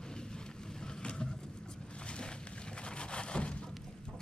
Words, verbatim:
(no speech)